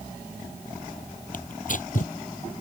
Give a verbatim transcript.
(no speech)